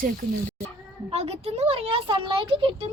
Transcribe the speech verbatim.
അകത്തുനിന്ന് പറഞ്ഞാൽ സൺലൈറ്റ് കിട്ടുന്ന